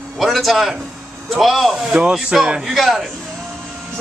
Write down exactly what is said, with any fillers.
One at a time. twelve. doce. Keep going. You got it.